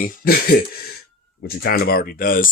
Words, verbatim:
which it kind of already does.